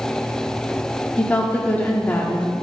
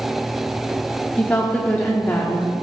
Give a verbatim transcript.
Die Werte durchdauen.